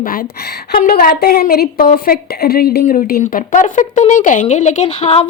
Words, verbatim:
बाद हम लोग आते हैं मेरी परफेक्ट रीडिंग रूटीन पर। परफेक्ट तो नहीं कहेंगे, लेकिन हाँ